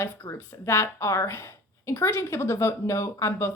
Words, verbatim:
life groups that are encouraging people to vote no on both